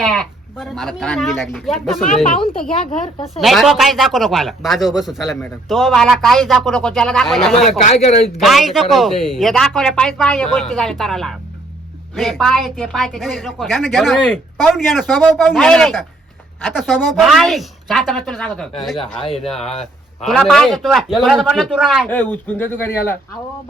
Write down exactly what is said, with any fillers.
मला ताण बी लागली. पाहून तर घ्या घर कसं. नाही तो काही दाखवू नको मला. बाजू बसू चला मॅडम. तो मला काही दाखवू नको. त्याला दाखवायला काय करायचं काय नको. हे दाखवल्या पाहिजे पाहिजे गोष्टी झाल्या ताराला. ते पाय ते पाय ते नको. घ्या ना घ्या ना पाहून घ्या ना स्वभाव पाहून घ्या ना. आता आता स्वभाव पाहून शांत बस. तुला सांगतो हाय ना तुला पाहिजे तुला तुला म्हणलं तू राय. ए उचकून दे तू घरी याला.